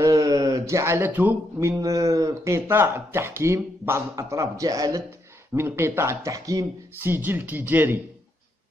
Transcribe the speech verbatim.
جعلته من قطاع التحكيم، بعض الأطراف جعلت من قطاع التحكيم سجل تجاري.